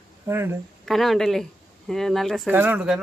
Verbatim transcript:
കനമുണ്ടല്ലേ? നല്ല രസം.